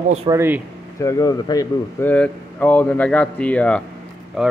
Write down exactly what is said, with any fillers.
Almost ready to go to the paint booth. But, oh, then I got the uh,